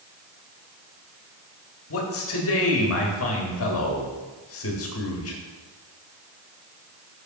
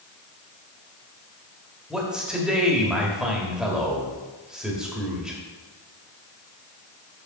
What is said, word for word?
"What's to-day, my fine fellow?" said Scrooge.